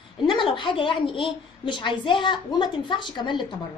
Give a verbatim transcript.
انما لو حاجه يعني ايه مش عايزاها وما تنفعش كمان للتبرع.